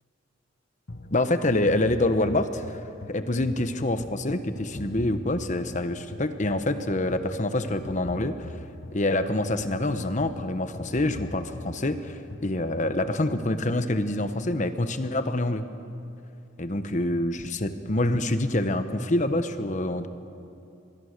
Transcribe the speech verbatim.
Bah en fait, elle, est- elle allait dans le Walmart, elle posait une question en français qui était filmée ou quoi, c'est c'est arrivé sur TikTok, et en fait, euh, la personne en face lui répondait en anglais, et elle a commencé à s'énerver en disant non, parlez-moi français, je vous parle français, et euh, la personne comprenait très bien ce qu'elle lui disait en français, mais elle continuait à parler anglais. Et donc, euh, je- c'est- moi, je me suis dit qu'il y avait un conflit là-bas sur, euh,